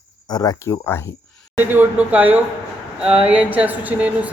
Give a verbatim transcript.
राखीव आहे. निवडणूक आयोग यांच्या सूचनेनुसार